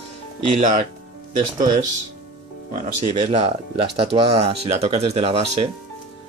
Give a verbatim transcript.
Y la de esto es... Bueno, sí, ves la, la estatua, si la tocas desde la base,